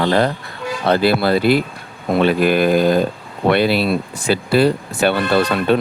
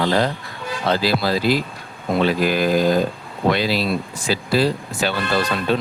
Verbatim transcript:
அதனால் அதே மாதிரி உங்களுக்கு wiring set seven thousand to